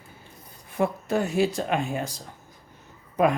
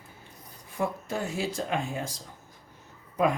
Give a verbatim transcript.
फक्त हेच आहे असं पहा.